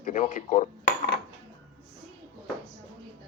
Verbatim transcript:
Tenemos que correr.